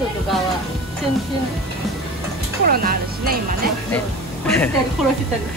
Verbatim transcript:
とかは全然コロナあるしね今ね。殺したり殺したり。